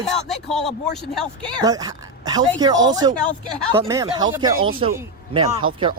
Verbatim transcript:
They call abortion health care. But health care also. Health care. But ma'am, health care also. Ma'am, health care